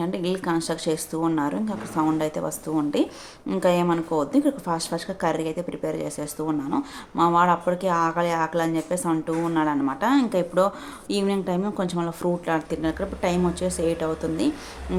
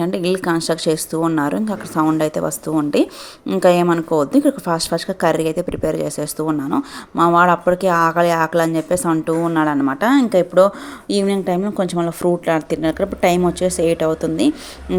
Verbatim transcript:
అంటే ఇల్లు కన్స్ట్రక్ట్ చేస్తూ ఉన్నారు. ఇంకా అక్కడ సౌండ్ అయితే వస్తూ ఉంది. ఇంకా ఏమనుకోవద్దు, ఇక్కడ ఫాస్ట్ ఫాస్ట్గా కర్రీ అయితే ప్రిపేర్ చేసేస్తూ ఉన్నాను. మా వాడు అప్పటికే ఆకలి ఆకలి అని చెప్పేసి అంటూ ఉన్నాడు అనమాట. ఇంకా ఇప్పుడు ఈవినింగ్ టైంలో కొంచెం అలా ఫ్రూట్ తిన్నారు. ఇప్పుడు టైం వచ్చేసి ఎయిట్ అవుతుంది.